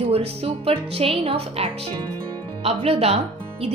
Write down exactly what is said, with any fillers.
இது ஒரு super chain of action. அவ்வளவுதான்.